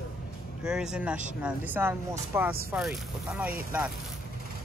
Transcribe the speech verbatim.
Where is the National? This is almost past for it, but I don't eat that.